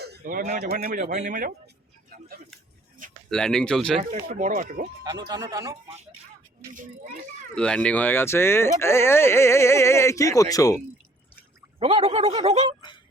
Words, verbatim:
Landing চলছে, landing হয়ে গেছে। এই এই এই এই কি করছো?